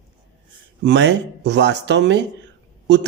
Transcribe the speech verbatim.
मैं वास्तव में